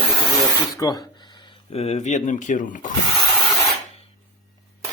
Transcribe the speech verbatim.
Żeby to było wszystko w jednym kierunku.